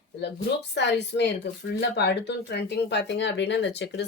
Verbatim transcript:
இதில் குரூப் சாரீஸுமே இருக்குது ஃபுல்லாக. இப்போ அடுத்தும் ட்ரெண்டிங் பார்த்தீங்க அப்படின்னா இந்த செக்குடு